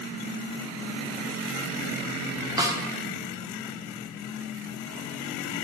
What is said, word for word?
(no speech)